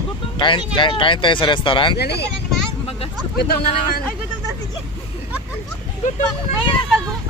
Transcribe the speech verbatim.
Kain, kain, kain tayo sa restaurant? Dali. Gutom na naman. Ay, gutom na si Jen. Gutom na.